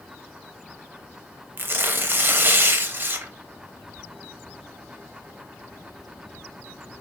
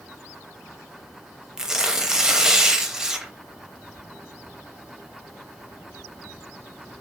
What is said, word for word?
(no speech)